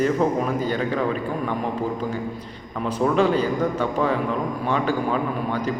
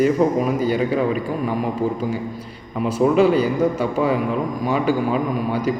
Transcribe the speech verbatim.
சேஃபாக கொண்டு இறக்குற வரைக்கும் நம்ம பொறுப்புங்க. நம்ம சொல்கிறதுல எந்த தப்பாக இருந்தாலும் மாட்டுக்கு மாடு நம்ம மாற்றி